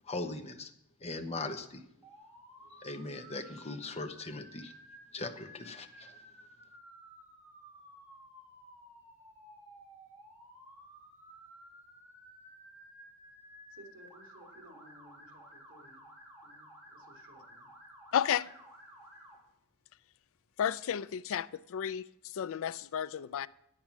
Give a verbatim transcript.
holiness, and modesty. Amen. That concludes First Timothy chapter two. Okay. First Timothy chapter three, still in the Message version of the Bible.